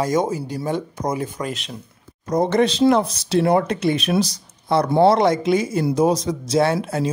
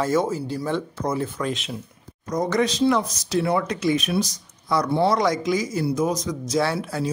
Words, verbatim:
myointimal proliferation. Progression of stenotic lesions are more likely in those with giant aneurysm.